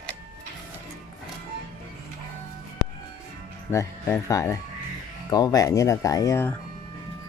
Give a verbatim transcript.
Đây, bên phải này có vẻ như là cái